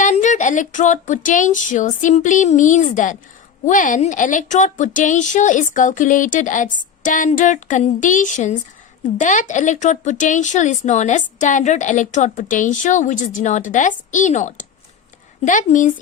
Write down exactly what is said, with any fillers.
Standard electrode potential simply means that when electrode potential is calculated at standard conditions, that electrode potential is known as standard electrode potential, which is denoted as E naught. That means